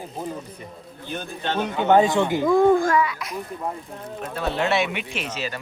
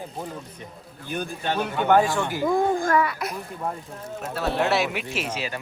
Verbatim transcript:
फूल उड़से युद्ध चालू फूल की बारिश होगी फूल की बारिश होगी लड़ाई मीठी है।